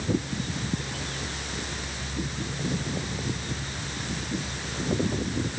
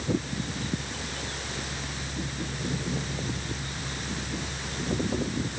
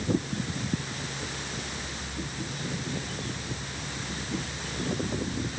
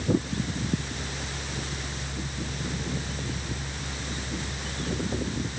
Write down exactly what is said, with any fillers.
(no speech)